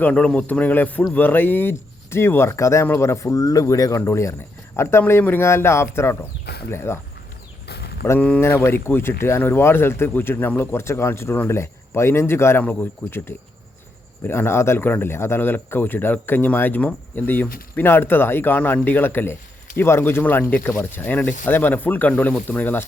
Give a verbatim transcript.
കണ്ടോളൂ മുത്തുമണികളെ, full variety work. അതേ നമ്മൾ പറയാം, ഫുള്ള് വീഡിയോ കണ്ടോളി പറഞ്ഞത്. അടുത്ത നമ്മൾ ഈ മുരിങ്ങാലിൻ്റെ ആഫ്റ്റർ ആട്ടോ അല്ലേ. അതാ ഇവിടെ ഇങ്ങനെ വരി കുഴിച്ചിട്ട് ഞാൻ ഒരുപാട് സ്ഥലത്ത് കുഴിച്ചിട്ട് നമ്മൾ കുറച്ച് കാണിച്ചിട്ടുണ്ടല്ലേ. പതിനഞ്ച് കാലം നമ്മൾ കുഴിച്ചിട്ട് ആ തലക്കുരണ്ടല്ലേ, ആ തലത്തിലൊക്കെ കുഴിച്ചിട്ട് അതൊക്കെ ഇനി മാറ്റുമ്പം എന്ത് ചെയ്യും. പിന്നെ അടുത്തതാ ഈ കാണുന്ന അണ്ടികളൊക്കെ അല്ലേ, ഈ പറമ്പ് കുഴിച്ചുമ്പോൾ അണ്ടിയൊക്കെ പറിച്ചാൽ അതിനുണ്ട്. അതേ പറഞ്ഞാൽ ഫുൾ കണ്ടോളി മുത്തുമണികൾ.